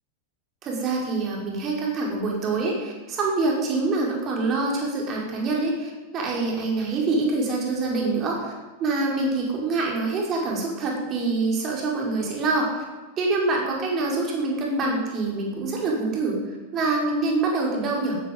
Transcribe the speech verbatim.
Thật ra thì, ờ, mình hay căng thẳng vào buổi tối ấy, xong việc chính mà vẫn còn lo cho dự án cá nhân ấy, lại áy náy vì ít thời gian cho gia đình nữa. Mà mình thì cũng ngại nói hết ra cảm xúc thật vì sợ cho mọi người sẽ lo. Nếu như bạn có cách nào giúp cho mình cân bằng thì mình cũng rất là muốn thử, và mình nên bắt đầu từ đâu nhỉ?